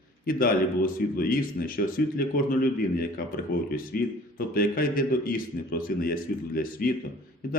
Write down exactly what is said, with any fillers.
І далі було світло істини, що освітлює кожну людину, яка приходить у світ, тобто яка йде до істини, про Сина є світло для світу.